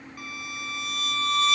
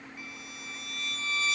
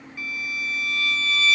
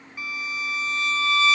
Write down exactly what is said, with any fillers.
(no speech)